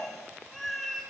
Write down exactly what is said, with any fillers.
(no speech)